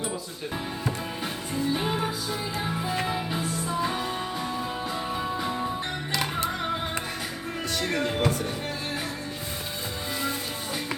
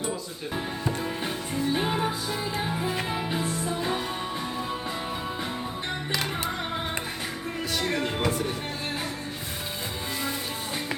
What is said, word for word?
내가 봤을 때 시간이 봤을 때